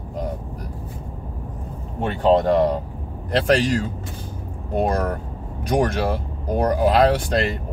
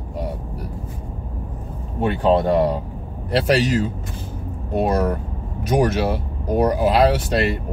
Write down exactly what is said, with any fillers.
uh, what do you call it, uh, F A U or Georgia or Ohio State